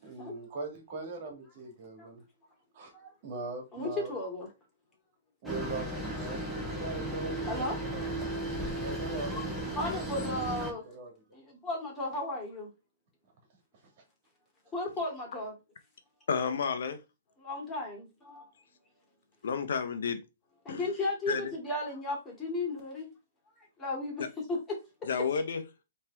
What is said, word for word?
Mm, quite quite a rambuchi girl. Ma, I want you to over. Hello? Paul Mator, how are you? Where Paul Mator? Uh, Marley. Long time. Long time indeed. I can share to you to the in your petini. Like we be. Yeah, where